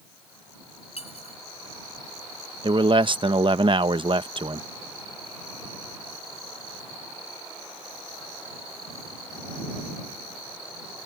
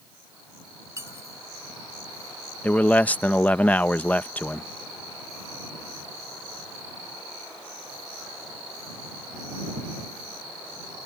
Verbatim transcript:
There were less than eleven hours left to him.